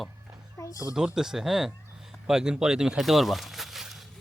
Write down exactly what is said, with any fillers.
তবে ধরতেছে। হ্যাঁ, কয়েকদিন পরে তুমি খাইতে পারবা।